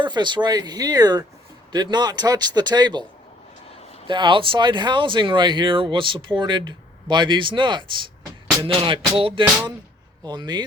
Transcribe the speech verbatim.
surface right here did not touch the table. The outside housing right here was supported by these nuts. And then I pulled down on these